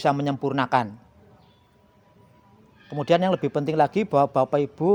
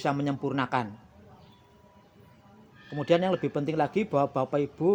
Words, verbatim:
bisa menyempurnakan. Kemudian yang lebih penting lagi bahwa Bapak Ibu